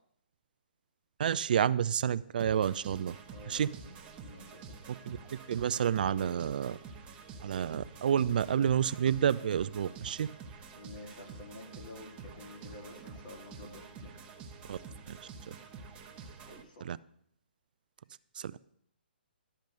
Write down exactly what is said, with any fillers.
ماشي يا عم، بس السنة الجاية بقى إن شاء الله. ماشي. ممكن نتفق مثلا على على أول ما قبل ما الموسم يبدأ بأسبوع. ماشي. ماشي، هستناك اليوم كده ننزل نظبط الدنيا. خلاص ماشي. سلام. سلام.